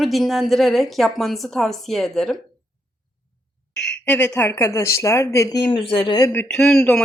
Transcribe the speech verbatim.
dinlendirerek yapmanızı tavsiye ederim. Evet arkadaşlar, dediğim üzere bütün domates